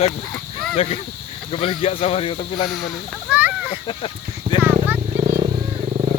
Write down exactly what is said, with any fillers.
Nag, nag, gabaligya sa Mario, tapi lani man eh.